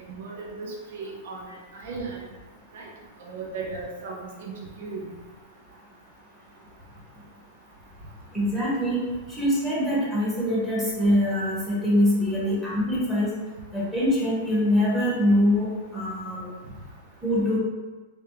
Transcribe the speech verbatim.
a murder mystery on an island, right? Oh, that uh, sounds intriguing. Exactly. She said that isolated se- uh, setting is really amplifies the tension. You never know uh, who to